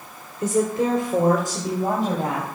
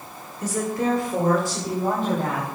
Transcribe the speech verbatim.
Is it therefore to be wondered at